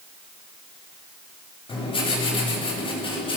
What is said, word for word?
(no speech)